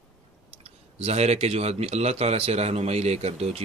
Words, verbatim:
ज़ाहिर है कि जो आदमी अल्लाह ताला से रहनुमाई लेकर दो